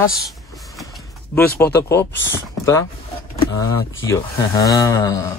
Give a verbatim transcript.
Dois porta-copos, tá? Ah, aqui, ó.